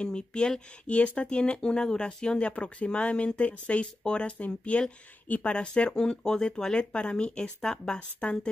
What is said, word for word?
en mi piel y esta tiene una duración de aproximadamente seis horas en piel y para hacer un eau de toilette para mí está bastante